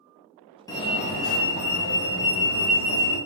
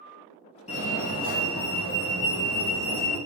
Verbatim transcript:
(no speech)